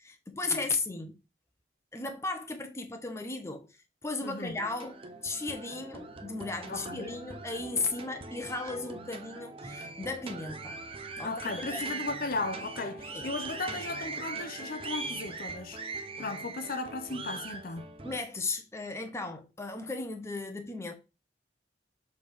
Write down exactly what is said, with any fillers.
Depois é assim, na parte que é para ti, para o teu marido, pões o Uhum. bacalhau desfiadinho, de molhado Ok. desfiadinho, aí em cima e ralas um bocadinho da pimenta, Ok, para ok? cima do bacalhau, ok. Eu as batatas já estão prontas, já estão a cozer todas. Pronto, vou passar ao próximo passo então. Metes, eh, então, ah, um bocadinho de de pimenta